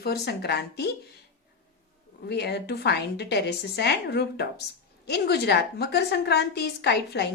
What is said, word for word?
for Sankranti we, uh, to find the terraces and rooftops. In Gujarat, Makar Sankranti is kite flying